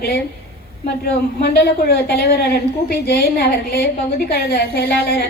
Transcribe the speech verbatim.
மற்றும் மண்டல குழு தலைவர் அண்ணன் கூபி ஜெயன் அவர்களே, பகுதி கழக செயலாளர்